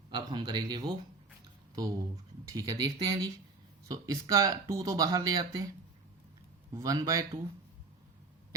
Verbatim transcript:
अब हम करेंगे वो, तो ठीक है देखते हैं जी। सो इसका टू तो बाहर ले आते हैं, वन बाय टू